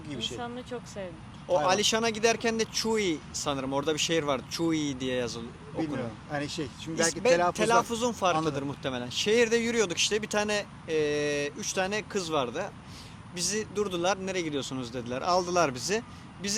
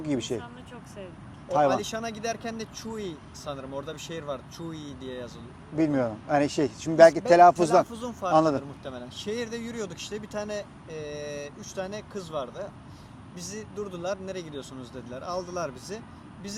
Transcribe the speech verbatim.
gibi bir şey. İnsanları çok sevdik. O hayvan. Alişan'a giderken de Chui sanırım. Orada bir şehir var. Chui diye yazılı. Bilmiyorum. Yani şey şimdi belki telaffuzdan. Telaffuzun farkıdır anladım. Muhtemelen. Şehirde yürüyorduk işte. Bir tane e, üç tane kız vardı. Bizi durdular. Nereye gidiyorsunuz dediler. Aldılar bizi.